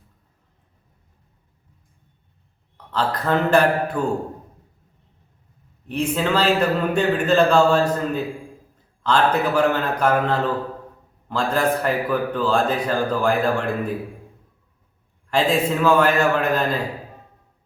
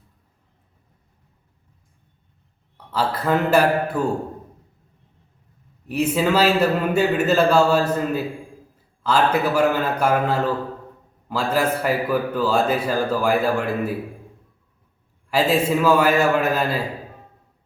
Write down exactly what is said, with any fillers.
అఖండ two ఈ cinema ఇంతకు ముందే విడుదల కావాల్సింది. ఆర్థికపరమైన కారణాలు మద్రాస్ హైకోర్టు ఆదేశాలతో వాయిదా పడింది. అయితే సినిమా వాయిదా పడగానే